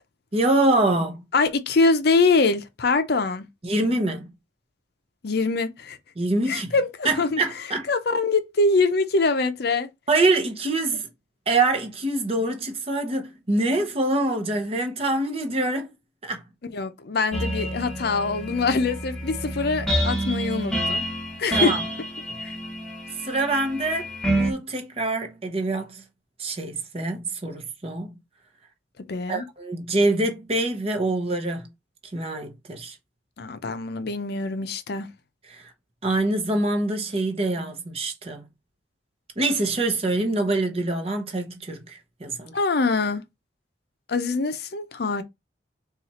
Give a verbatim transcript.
Ya Ay iki yüz değil. Pardon. yirmi mi? yirmi. yirmi ki. Kafam, kafam gitti. yirmi kilometre. Hayır, iki yüz, eğer iki yüz doğru çıksaydı ne falan olacak. Hem tahmin ediyorum. Yok, bende bir hata oldu maalesef. Bir sıfırı atmayı unuttum. Tamam. Sıra bende. Bu tekrar edebiyat şeysi, sorusu. Tabii. Cevdet Bey ve oğulları kime aittir? Aa, ben bunu bilmiyorum işte. Aynı zamanda şeyi de yazmıştı. Neyse şöyle söyleyeyim. Nobel ödülü alan tek Türk yazar. Aa, Aziz Nesin? Hayır.